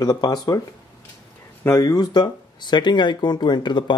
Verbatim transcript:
the password. Now use the setting icon to enter the password.